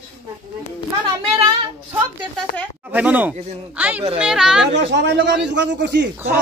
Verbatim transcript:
না মেয়েরা সব দিতেছে ভাই মানো আই মেয়েরা সবাই লোক আমি যোগাযোগ করছি।